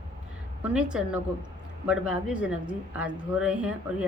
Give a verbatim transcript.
उन्हीं चरणों को बड़भागी जनक जी आज धो रहे हैं और